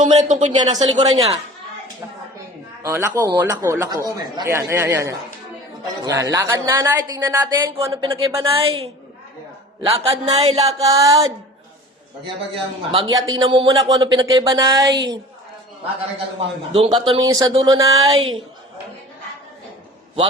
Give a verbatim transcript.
Kung mo nagtungkod niya, nasa likuran niya. Oh, lako mo, lako, lako. Ayan, ayan, ayan. Ayan, lakad nanay. Tingnan natin kung ano pinagkaiba, nay. Lakad, nay, lakad. Bagya-bagya mo, ma. Bagya, tingnan mo muna kung ano pinagkaiba, nay. Doon ka tumingin sa dulo, nay.